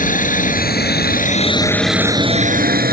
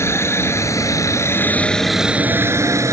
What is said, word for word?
(no speech)